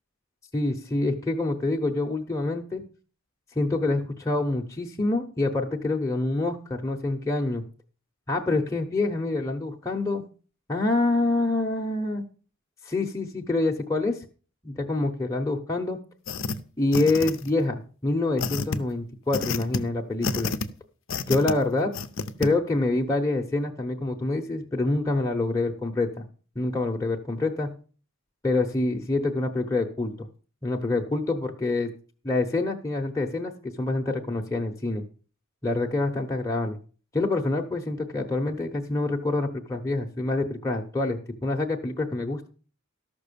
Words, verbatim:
Sí, sí, es que como te digo, yo últimamente siento que la he escuchado muchísimo y aparte creo que ganó un Oscar, no sé en qué año. Ah, pero es que es vieja, mire, la ando buscando. Ah, sí, sí, sí, creo ya sé cuál es. Ya como que la ando buscando. Y es vieja, mil novecientos noventa y cuatro, imagina la película. Yo la verdad creo que me vi varias escenas también como tú me dices, pero nunca me la logré ver completa. Nunca me la logré ver completa, pero sí siento que es una película de culto. Una película de culto porque las escenas, tiene bastantes escenas que son bastante reconocidas en el cine. La verdad que es bastante agradable. Yo en lo personal pues siento que actualmente casi no recuerdo las películas viejas, soy más de películas actuales, tipo una saga de películas que me gusta.